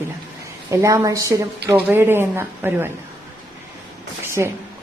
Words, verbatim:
എല്ലാ മനുഷ്യരും പ്രൊവൈഡ് ചെയ്യുന്ന ഒരുവല്ല. പക്ഷെ